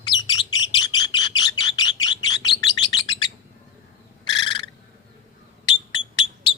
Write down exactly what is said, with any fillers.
(no speech)